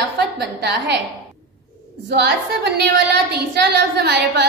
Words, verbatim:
इजाफत बनता है। ज़्वाद से बनने वाला तीसरा लफ्ज हमारे पास